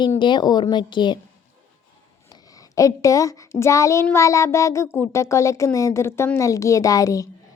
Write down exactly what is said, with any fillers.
ിൻ്റെ ഓർമ്മയ്ക്ക്. എട്ട്. ജാലിയൻവാലാബാഗ് കൂട്ടക്കൊലയ്ക്ക് നേതൃത്വം നൽകിയതാര്?